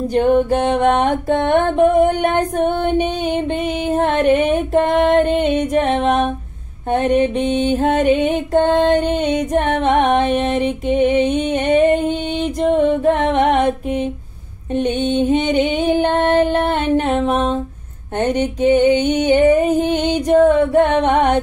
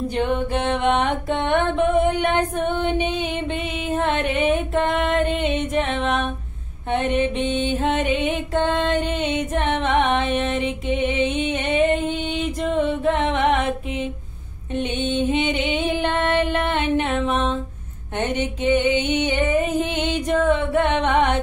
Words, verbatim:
जोगवा का बोला सुने बिहारे करे जवा, हरे बिहारे करे जवायर के यही जोगवा के लिहरे लाला नवा, हर के यही जोगवा